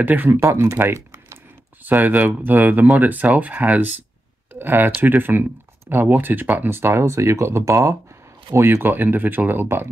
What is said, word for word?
a different button plate. So the, the, the mod itself has uh, two different uh, wattage button styles. So you've got the bar, or you've got individual little buttons.